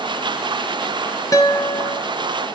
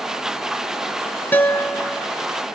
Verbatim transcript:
(no speech)